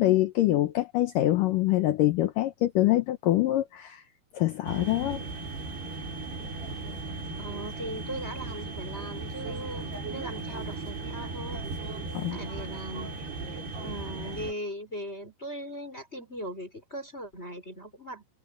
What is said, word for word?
đi cái vụ cắt lấy sẹo không hay là tìm chỗ khác, chứ tôi thấy nó cũng sợ sợ đó. Ờ thì tôi đã làm thì phải làm, chứ biết làm sao được phải theo thôi. Ờ. Tại vì là ờ, về về tôi đã tìm hiểu về cái cơ sở này thì nó cũng hoạt